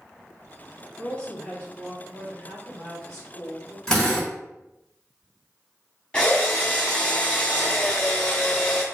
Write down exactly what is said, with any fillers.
I also had to walk more than half a mile to school.